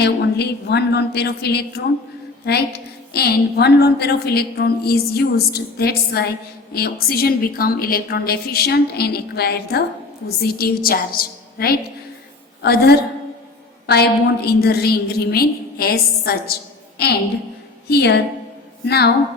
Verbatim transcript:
have only one lone pair of electron, right? And one lone pair of electron is used, that's why oxygen become electron deficient and acquire the positive charge, right? Other pi bond in the ring remain as such. And here now